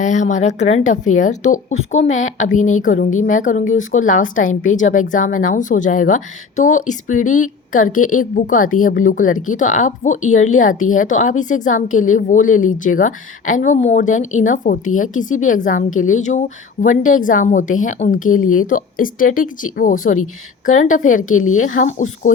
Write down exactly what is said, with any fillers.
है हमारा current affair, तो उसको मैं अभी नहीं करूँगी, मैं करूँगी उसको लास्ट टाइम पे जब एग्ज़ाम अनाउंस हो जाएगा। तो स्पीडी करके एक बुक आती है ब्लू कलर की, तो आप वो ईयरली आती है, तो आप इस एग्ज़ाम के लिए वो ले लीजिएगा। एंड वो मोर देन इनफ होती है किसी भी एग्ज़ाम के लिए जो वन डे एग्ज़ाम होते हैं उनके लिए। तो स्टैटिक वो सॉरी करंट अफेयर के लिए हम उसको